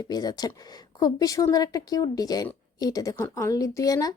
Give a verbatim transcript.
পেয়ে যাচ্ছেন। খুবই সুন্দর একটা কিউট ডিজাইন। এটা দেখুন অনলি দুই আনা